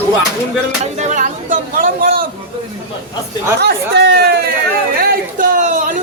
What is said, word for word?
আগুন গরম গরম গরম আস্তে আস্তে এই তো